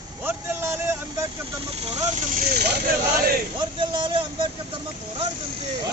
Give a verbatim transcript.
వర్ధిల్లాలి అంబేద్కర్ ధర్మ పోరాట సమితి వర్ధిల్లాలి వర్ధిల్లాలి అంబేద్కర్ ధర్మ పోరాట సమితి